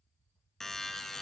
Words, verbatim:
(no speech)